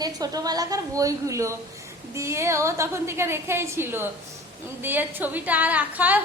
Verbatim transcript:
ছোটবেলাকার বইগুলো দিয়ে ও তখন থেকে রেখেই ছিল, দিয়ে ছবিটা আর আঁকা